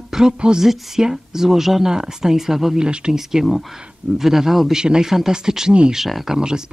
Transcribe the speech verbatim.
propozycja złożona Stanisławowi Leszczyńskiemu wydawałoby się najfantastyczniejsza, jaka może